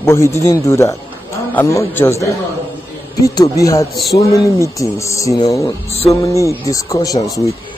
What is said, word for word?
But he didn't do that. And not just that. P two B had so many meetings, you know, so many discussions with